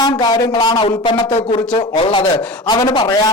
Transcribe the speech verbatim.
കാര്യങ്ങളാണ് ഉൽപ്പന്നത്തെ കുറിച്ച് ഉള്ളത്. അവന് പറയാൻ